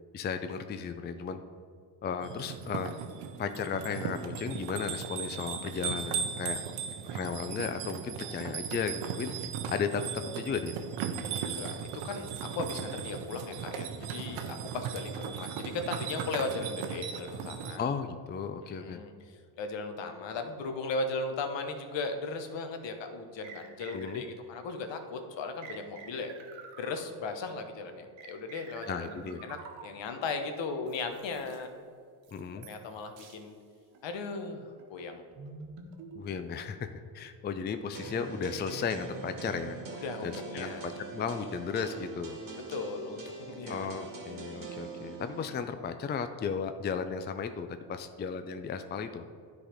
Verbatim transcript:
Bisa dimengerti sih sebenarnya, cuman, eee, terus, eee, pacar Kakak yang Kakak boncengin gimana responnya soal perjalanan? Kayak rewel nggak atau mungkin percaya aja gitu? Mungkin ada takut-takutnya juga dia? Enggak, itu kan aku habis nganter dia pulang ya, Kak, ya. Jadi aku pas balik ke rumah, jadi kan tadinya aku lewat jalur gede, jalur utama. Oh gitu, oke oke. Mhm, lewat jalan utama, tapi berhubung lewat jalan utama ini juga deres banget ya, Kak, hujan kan, jalur gede Mhm. gitu kan, aku juga takut soalnya kan banyak mobil ya, deres, basah lagi jalannya. Ya udah deh lewat Nah jalan itu dia. enak, yang nyantai gitu niatnya. Mhm. Ternyata malah bikin, aduh puyeng. Puyeng ya? Oh jadi posisinya udah selesai nganter pacar ya? Udah Dan setelah untungnya. nganter pacar malah hujan deras gitu? Betul, untungnya. Oke oke oke. Tapi pas nganter pacar lewat jawa jalan yang sama itu tadi pas jalan yang di aspal itu?